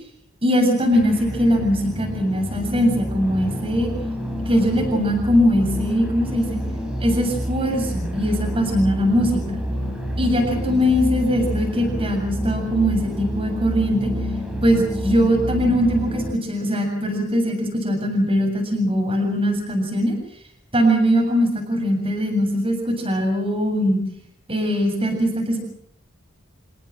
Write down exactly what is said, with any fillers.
Y eso también hace que la música tenga esa esencia, como ese, que ellos le pongan como ese, ¿cómo se dice? Ese esfuerzo y esa pasión a la música. Y ya que tú me dices de esto, de que te ha gustado como ese tipo de corriente, pues yo también hubo un tiempo que escuché, o sea, por eso te decía que escuchaba también Peralta Chingó algunas canciones, también me iba como esta corriente de, no sé si has escuchado eh, este artista que es